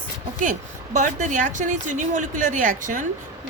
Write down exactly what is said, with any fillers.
Okay, but the reaction is unimolecular reaction